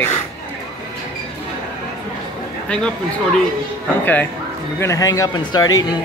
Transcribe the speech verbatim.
Hang up and start eating. Okay, we're gonna hang up and start eating.